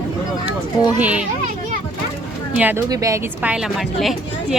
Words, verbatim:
पोहे या दोघी बॅगीच पाहायला म्हणले.